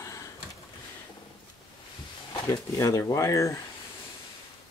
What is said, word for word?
Get the other wire.